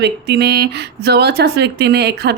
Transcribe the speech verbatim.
व्यक्तीने जवळच्याच व्यक्तीने एखाद्या